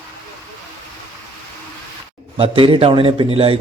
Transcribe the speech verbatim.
ബത്തേരി ടൗണിന് പിന്നിലായി